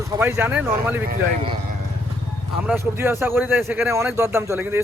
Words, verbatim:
সবাই জানে নর্মালি বিক্রি হয় এগুলো। আমরা সবজি ব্যবসা করি তাই সেখানে অনেক দরদাম চলে, কিন্তু